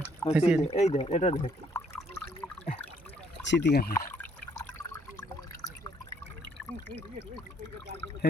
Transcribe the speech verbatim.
এই দেখ এটা দেখ ছিটি কাঁকড়া